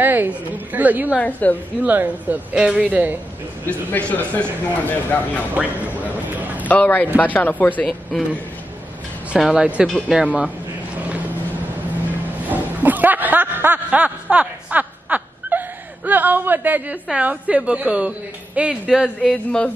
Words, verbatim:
Crazy. Look, you learn stuff. You learn stuff every day. Just to make sure the sensor's going there without, you know, breaking or whatever. Oh, right, by trying to force it in. Mm. Sound like typical. Never mind. Look, oh, what that just sounds typical. It does. It most